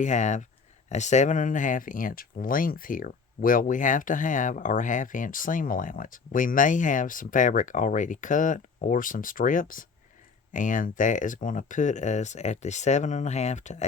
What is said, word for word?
We have a seven and a half inch length here. Well, we have to have our half inch seam allowance. We may have some fabric already cut or some strips, and that is going to put us at the seven and a half to